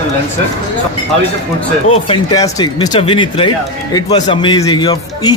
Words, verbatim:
Lunch, sir. So how is the food, sir? Oh, fantastic, Mister Vinith, right? Yeah, Vinith. It was amazing. You have each